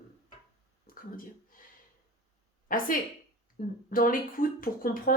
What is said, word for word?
comment dire, assez dans l'écoute pour comprendre